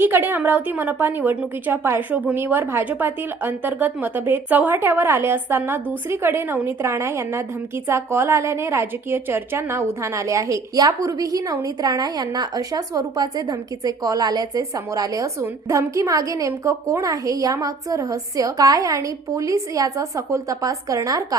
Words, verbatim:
एकीकडे अमरावती मनपा निवडणुकीच्या पार्श्वभूमीवर भाजपातील अंतर्गत मतभेद चव्हाट्यावर आले असताना दुसरीकडे नवनीत राणा यांना धमकीचा कॉल आल्याने राजकीय चर्चांना उधाण आले आहे। यापूर्वीही नवनीत राणा यांना अशा स्वरूपाचे धमकीचे कॉल आल्याचे समोर आले असून धमकी मागे नेमकं कोण आहे, यामागचं रहस्य काय आणि पोलीस याचा सखोल तपास करणार का